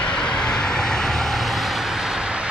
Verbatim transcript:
(no speech)